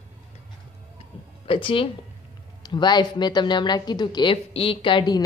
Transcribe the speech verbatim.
પછી વાઇફ મેં તમને હમણાં કીધું કે એફ ઈ કાઢીને